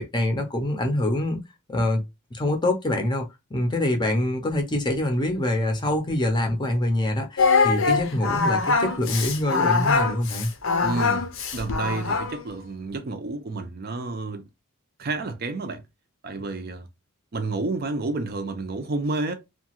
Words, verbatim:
Việc này nó cũng ảnh hưởng, ờ, không có tốt cho bạn đâu. Ừm, thế thì bạn có thể chia sẻ cho mình biết về, à, sau khi giờ làm của bạn về nhà đó, thì cái giấc ngủ với lại cái chất lượng nghỉ ngơi của bạn như thế nào được hông bạn? Ừm, gần đây thì cái chất lượng giấc ngủ của mình nó khá là kém á bạn. Tại vì, ờ, mình ngủ hông phải ngủ bình thường mà mình ngủ hôn mê á.